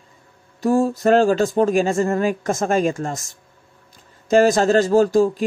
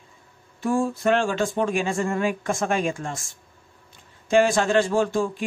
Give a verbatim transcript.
तू सरळ घटस्फोट घेण्याचा निर्णय कसा काय घेतलास? त्यावेळेस आदिराज बोलतो की